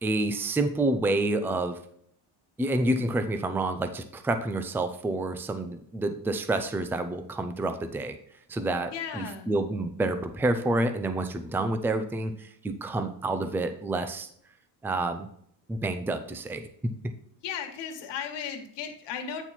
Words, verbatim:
a simple way of y and you can correct me if I'm wrong, like, just prepping yourself for some the the stressors that will come throughout the day so that you Yeah. feel m better prepared for it, and then once you're done with everything, you come out of it less, um, banged up to say. Yeah, 'cause I would get I know